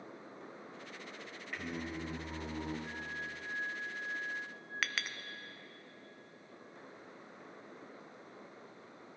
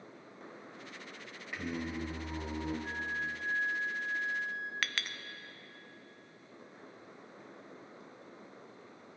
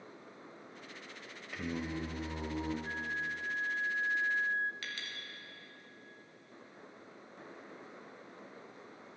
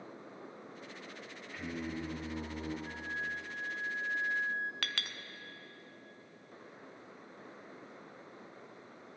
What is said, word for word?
(no speech)